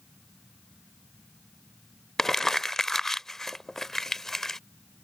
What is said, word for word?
(no speech)